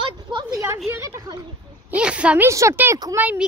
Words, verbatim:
עוד פה זה יעביר את החליפה. איך, שמי שותה כמו עם